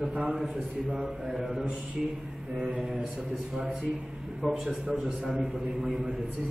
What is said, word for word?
Totalny festiwal radości, satysfakcji poprzez to, że sami podejmujemy decyzje.